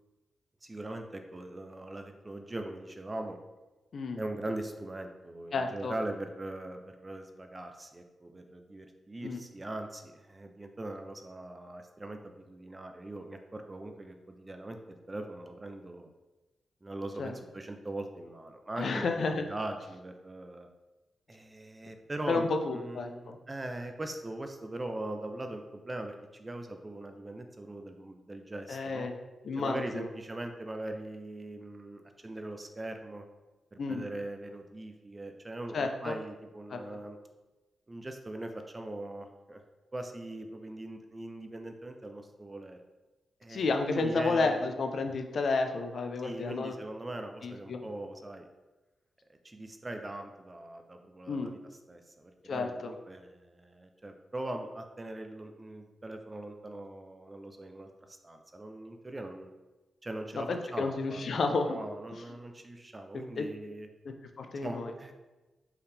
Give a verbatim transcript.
Sicuramente ecco, la tecnologia come dicevamo è Mh. un grande strumento in Certo. generale per per svagarsi, ecco, per divertirsi, Mh. anzi è diventata una cosa estremamente abitudinaria. Io mi accorgo comunque che quotidianamente il telefono lo prendo, non lo so, penso Certo. duecento volte in mano, ma anche per messaggi, per ehm, Per un po' però, tutto, mhmm, ecco. eh, questo questo però da un lato è un problema perché ci causa proprio una dipendenza proprio del m del gesto, no, Eh, cioè magari immagino. semplicemente magari, mhmm, accendere lo schermo per Mh. vedere le notifiche, cioè è un Certo, ormai tipo certo. un un gesto che noi facciamo, eh, quasi proprio indin indipendentemente dal nostro volere. Sì, E anche quindi senza volerlo, è insomma prendi il telefono, fai sì, quindi secondo me è una cosa che un fisico. po' sai, ehm, ci distrae tanto da da proprio dalla Mh. vita stessa, perché poi Certo. comunque cioè prova a tenere il lon il telefono lontano, non lo so, in un'altra stanza, non in teoria non cioè non ce No, la penso che non facciamo ci a farlo. riusciamo. No, non non ci riusciamo, È è quindi è più forte di insomma noi.